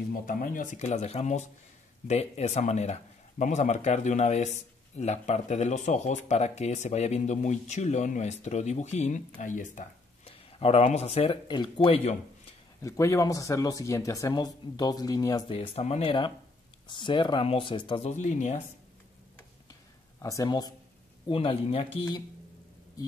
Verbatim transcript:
mismo tamaño, así que las dejamos de esa manera. Vamos a marcar de una vez la parte de los ojos para que se vaya viendo muy chulo nuestro dibujín. Ahí está. Ahora vamos a hacer el cuello. El cuello vamos a hacer lo siguiente, hacemos dos líneas de esta manera, cerramos estas dos líneas, hacemos una línea aquí